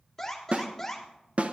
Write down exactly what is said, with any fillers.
(no speech)